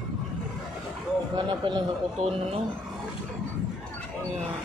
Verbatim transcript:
Oh, gana pa lang ako tono, no? Ayan.